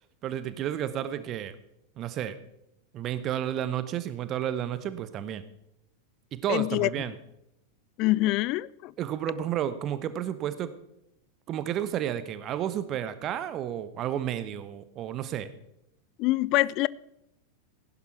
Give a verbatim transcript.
Pero si te quieres gastar de que, no sé, veinte dólares la noche, cincuenta dólares la noche, pues también. Y todo está muy Entiendo. bien. Ujú. Eh, como Por por ejemplo, ¿como qué presupuesto, como qué te gustaría? ¿De que algo súper acá o algo medio? O no sé. Mm, Pues